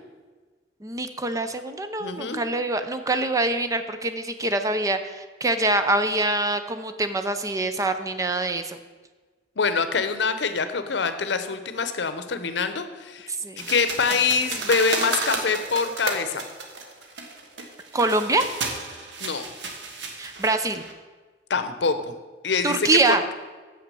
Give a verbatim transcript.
Nicolás segundo, no, nunca Ujú. lo iba, nunca lo iba a adivinar porque ni siquiera sabía que allá había como temas así de zar ni nada de eso. Bueno, aquí hay una que ya creo que va entre las últimas que vamos terminando. Sí. ¿Qué país bebe más café por cabeza? ¿Colombia? No, Brasil. tampoco. Y él dice que Turquía. por,